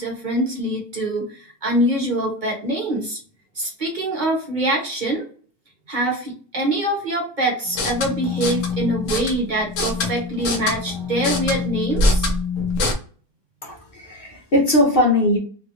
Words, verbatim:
difference lead to unusual pet names. Speaking of reaction, have any of your pets ever behaved in a way that perfectly matched their weird names? It's so funny.